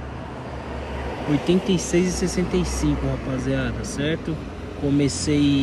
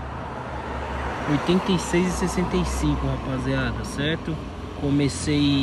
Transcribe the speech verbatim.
oitenta e seis e sessenta e cinco, rapaziada, certo? Comecei